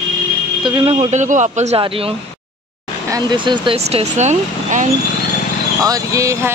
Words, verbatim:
तो अभी मैं होटल को वापस जा रही हूँ। And this is the station and और ये है